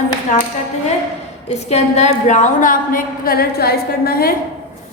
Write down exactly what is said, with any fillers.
Start करते हैं। इसके अंदर ब्राउन आपने कलर चॉइस करना है,